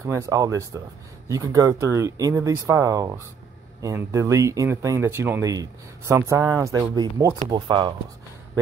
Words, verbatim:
documents, all this stuff. You can go through any of these files and delete anything that you don't need. Sometimes there will be multiple files.